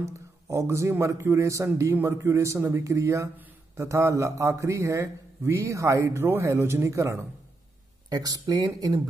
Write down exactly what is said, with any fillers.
Oxymercuration, demercuration अभिक्रिया तथा आखिरी है वी हाइड्रोहेलोजनीकरण। Explain in